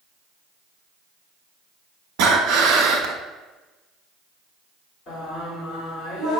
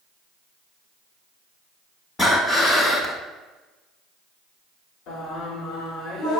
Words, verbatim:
(no speech)